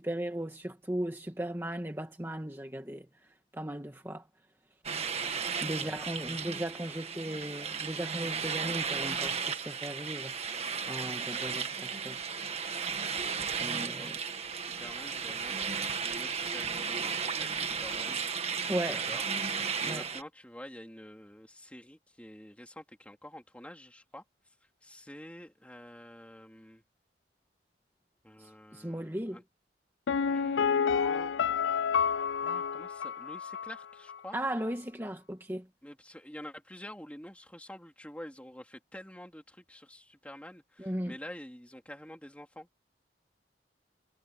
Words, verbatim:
super-héros, surtout Superman et Batman, j'ai regardé pas mal de fois. Déjà quand, déjà quand j'étais, déjà quand j'étais gamine, j'avais encore plus de faire rire. Ah, j'adore cet acteur. Euh, Superman, c'est vraiment un super-héros de Ouais, Superman. Et ouais. maintenant, tu vois, il y a une euh, série qui est récente et qui est encore en tournage, je crois. C'est euh, euh, Smallville. un- non. Ah, comment ça? Lois et Clark, je crois. Ah, Lois et Clark, ok. Mais parce qu'il y en a plusieurs où les noms se ressemblent, tu vois, ils ont refait tellement de trucs sur Superman, mais Mhm. là, ils ont carrément des enfants.